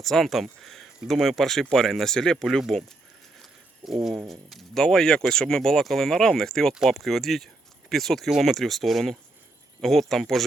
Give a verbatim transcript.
Пацан там, думаю, перший парень на селі по-любому. Давай якось, щоб ми балакали на равних, ти от папки од'їдь п'ятсот кілометрів в сторону. Год там пожив.